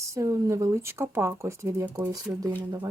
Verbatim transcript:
невеличка пакость від якоїсь людини. Давайте